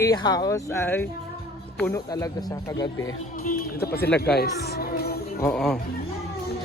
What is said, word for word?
house ay puno talaga siya kagabi. Dito pa sila guys. Oo.